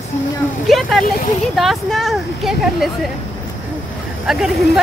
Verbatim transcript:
के कर ले दास ना, क्या कर ले से अगर हिम्मत